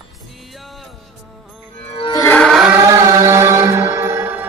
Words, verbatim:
Siya